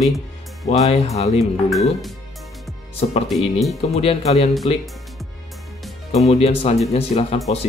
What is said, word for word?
Y Halim dulu seperti ini, kemudian kalian klik, kemudian selanjutnya silahkan posisi